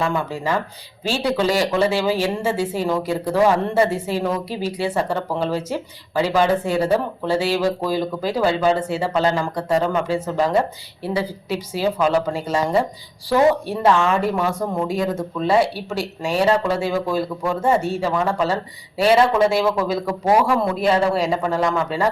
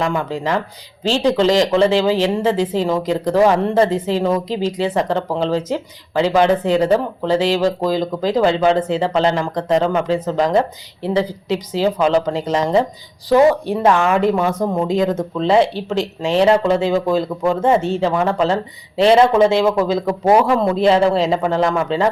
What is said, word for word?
அப்படின்னா வீட்டுக்குள்ளே குலதெய்வம் எந்த திசை நோக்கி இருக்குதோ அந்த திசை நோக்கி வீட்டிலேயே சக்கரை பொங்கல் வச்சு வழிபாடு செய்கிறதும் குலதெய்வ கோயிலுக்கு போயிட்டு வழிபாடு செய்தால் பல நமக்கு தரும் அப்படின்னு சொல்லுவாங்க. இந்த டிப்ஸையும் ஃபாலோ பண்ணிக்கலாங்க. ஸோ இந்த ஆடி மாதம் முடியறதுக்குள்ளே இப்படி நேராக குலதெய்வ கோயிலுக்கு போகிறது அதீதமான பலன். நேராக குலதெய்வ கோவிலுக்கு போக முடியாதவங்க என்ன பண்ணலாம் அப்படின்னா